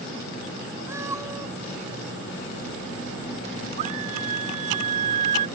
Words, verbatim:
(no speech)